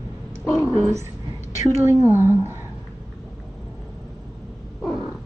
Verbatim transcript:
He goes tootling along.